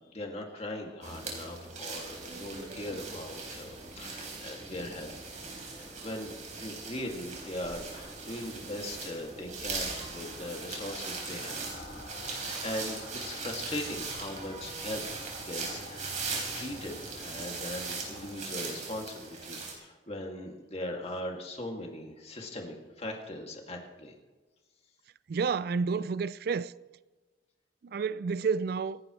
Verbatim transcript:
they are not trying hard enough or don't care about uh, uh, their health, when really they are doing the best uh, they can with the resources they have. And it's frustrating how much health gets treated as an individual responsibility when there are so many systemic factors at play. Yeah, and don't forget stress. I mean, which is now